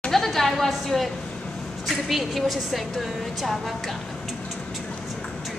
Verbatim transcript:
Another guy was doing to the beat. He was just like the Java guy.